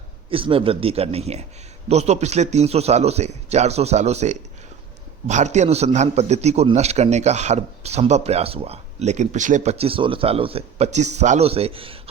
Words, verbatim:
इसमें वृद्धि करनी है। दोस्तों, पिछले तीन सौ सालों से चार सौ सालों से भारतीय अनुसंधान पद्धति को नष्ट करने का हर संभव प्रयास हुआ, लेकिन पिछले पच्चीस सोलह सालों से पच्चीस सालों से